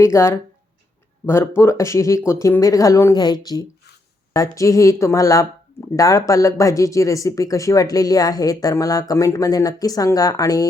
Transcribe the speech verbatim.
गार भरपूर अशी ही कोथिंबीर घालून घ्यायची। आजचीही तुम्हाला डाळ पालक भाजीची रेसिपी कशी वाटलेली आहे तर मला कमेंटमध्ये नक्की सांगा आणि